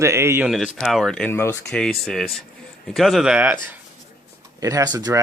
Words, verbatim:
The A unit is powered in most cases. Because of that, it has to drag